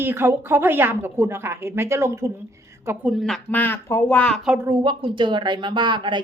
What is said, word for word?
เขาเขาพยายามกับคุณอะค่ะเห็นไหมจะลงทุนกับคุณหนักมากเพราะว่าเขารู้ว่าคุณเจออะไรมาบ้างอะไร